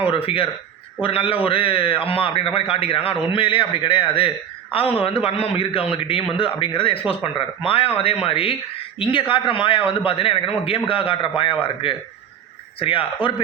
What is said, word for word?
ஒரு ஃபிகர், ஒரு நல்ல ஒரு அம்மா அப்படின்ற மாதிரி காட்டிக்கிறாங்க. ஆனால் உண்மையிலே அப்படி கிடையாது, அவங்க வந்து வன்மம் இருக்குது அவங்ககிட்டையும் வந்து அப்படிங்கிறத எக்ஸ்போஸ் பண்ணுறாரு. மாயா அதே மாதிரி இங்கே காட்டுற மாயா வந்து பார்த்தீங்கன்னா எனக்கு என்னமோ கேமுக்காக காட்டுற மாயாவாக இருக்குது. சரியா? ஒரு